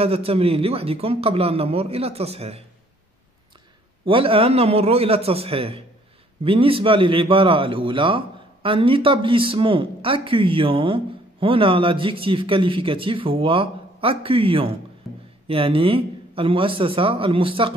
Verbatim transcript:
هذا التمرين لوحدكم قبل أن نمر إلى التصحيح. والآن نمر إلى التصحيح. بالنسبة للعبارة الأولى un établissement accueillant، هنا l'adjectif qualificatif هو accueillant، يعني المؤسسة المستقبل